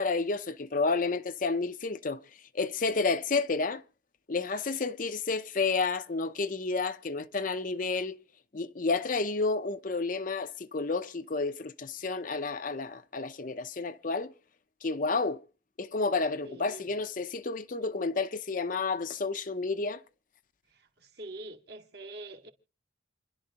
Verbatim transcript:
maravilloso, que probablemente sean mil filtros, etcétera, etcétera, les hace sentirse feas, no queridas, que no están al nivel y, y ha traído un problema psicológico de frustración a la, a la, a la generación actual que, wow, es como para preocuparse. Yo no sé si tú viste un documental que se llamaba The Social Media. Sí, ese